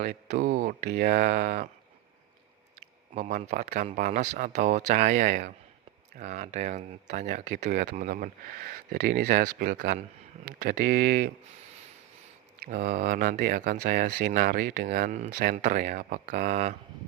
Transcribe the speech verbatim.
itu dia memanfaatkan panas atau cahaya ya. Nah, ada yang tanya gitu ya teman-teman. Jadi ini saya spillkan. Jadi e, nanti akan saya sinari dengan senter ya, apakah